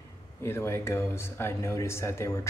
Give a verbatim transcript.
Either way it goes, I noticed that they were